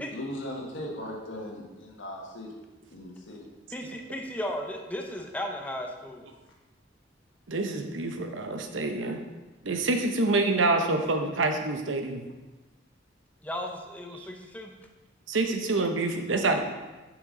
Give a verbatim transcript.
Louisiana Tech right there in, in our city, in the city. P T R, this, this is Allen High School. This is Buford uh, Stadium. It's sixty-two million dollars for a public high school stadium. Y'all, it was sixty-two? sixty-two in Buford. That's how